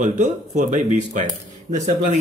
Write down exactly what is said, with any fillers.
equal to four by b square. இந்த ஸ்டெப்ல